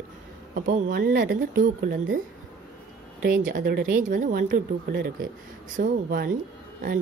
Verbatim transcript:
அப்போது ஒன்லேருந்து டூக்குள்ளேருந்து ரேஞ்ச், அதோட ரேஞ்ச் வந்து ஒன் டு டூக்குள்ளே இருக்குது. So one